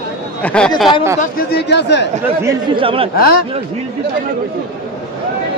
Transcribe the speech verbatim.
চার মন দশ কেজি কি আছে?